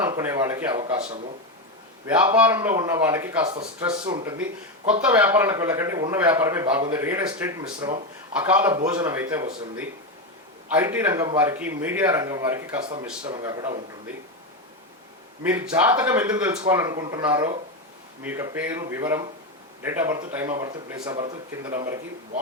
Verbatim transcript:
అనుకునే వాళ్ళకి అవకాశము, వ్యాపారంలో ఉన్న వాళ్ళకి కాస్త స్ట్రెస్ ఉంటుంది. కొత్త వ్యాపారానికి వెళ్ళకండి, ఉన్న వ్యాపారమే బాగుంది. రియల్ ఎస్టేట్ మిశ్రమం, అకాల భోజనం అయితే వస్తుంది. ఐటీ రంగం వారికి, మీడియా రంగం వారికి కాస్త మిశ్రమంగా కూడా ఉంటుంది. మీరు జాతకం ఎందుకు తెలుసుకోవాలనుకుంటున్నారో మీ యొక్క పేరు, వివరం, date of birth, time of birth, place of birth కింద నంబర్కి